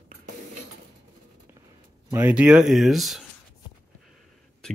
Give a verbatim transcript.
My idea is